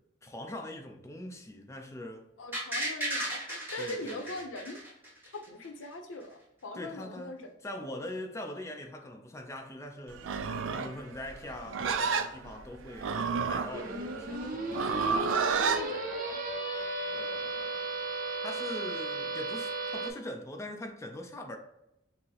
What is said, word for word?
床上的一种东西，但是哦，床上的一种，但是你要说人，它不是家具了。对它，它在我的在我的眼里，它可能不算家具，但是比如说你在 IKEA 地方都会买到的东西。它是也不是它不是枕头，但是它是枕头下边儿。